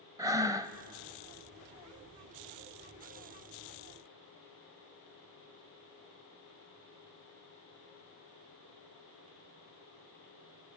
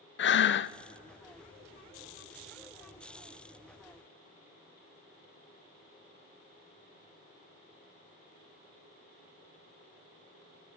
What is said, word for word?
(no speech)